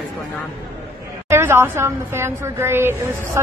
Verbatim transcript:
What's going on? It was awesome. The fans were great. It was such